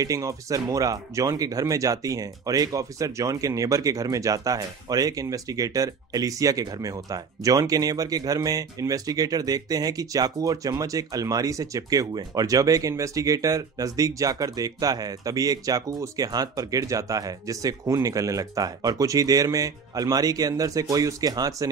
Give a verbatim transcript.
Rating officer मोरा John के घर में जाती हैं और एक ऑफिसर जॉन के नेबर के घर में जाता है और एक इन्वेस्टिगेटर एलिसिया के घर में होता है। जॉन के नेबर के घर में इन्वेस्टिगेटर देखते हैं कि चाकू और चम्मच एक अलमारी से चिपके हुए हैं और जब एक इन्वेस्टिगेटर नजदीक जाकर देखता है तभी एक चाकू उसके हाथ पर गिर जाता है जिससे खून निकलने लगता है और कुछ ही देर में अलमारी के अंदर से कोई उसके हाथ से